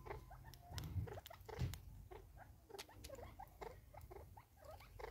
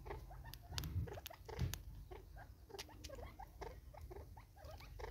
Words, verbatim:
(no speech)